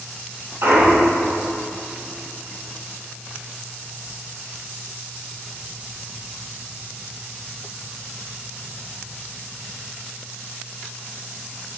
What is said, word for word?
(no speech)